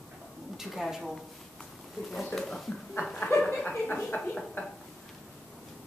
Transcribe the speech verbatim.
Too casual. Too casual.